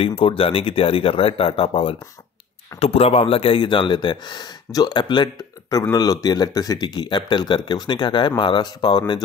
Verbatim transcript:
Supreme court जाने की तैयारी कर रहा है टाटा पावर। तो पूरा मामला क्या है ये जान लेते हैं। जो एपलेट ट्रिब्यूनल होती है इलेक्ट्रिसिटी की, एपटेल करके, उसने क्या कहा है, महाराष्ट्र पावर ने